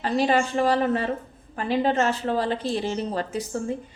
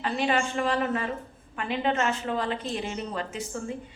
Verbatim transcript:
అన్ని రాశుల వాళ్ళు ఉన్నారు. పన్నెండు రాశుల వాళ్ళకి ఈ రీడింగ్ వర్తిస్తుంది.